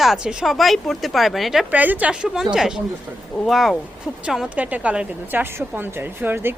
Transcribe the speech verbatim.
আছে, সবাই পড়তে পারবেন। এটা প্রাইস চারশো পঞ্চাশ। ওয়াও, খুব চমৎকার একটা কালার কিন্তু চারশো পঞ্চাশ। ভিউয়ার্স